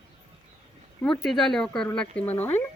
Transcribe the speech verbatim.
मोठी झाल्यावर करू लागते म्हणून, आहे ना.